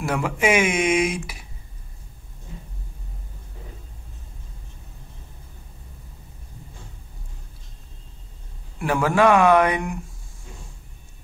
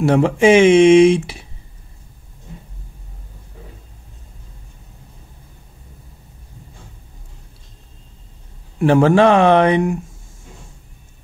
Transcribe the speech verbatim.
Number eight. Number nine.